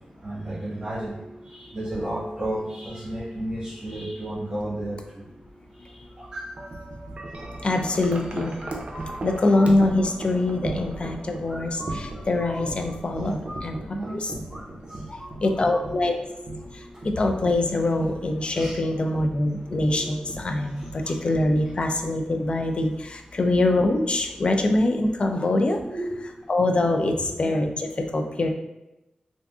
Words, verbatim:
And I can imagine there's a lot of fascinating history to uncover there too. Absolutely. The colonial history, the impact of wars, the rise and fall of empires. It all plays it all plays a role in shaping the modern nations. I'm particularly fascinated by the Khmer Rouge regime in Cambodia, although it's very difficult period.